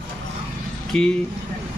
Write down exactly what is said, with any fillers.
की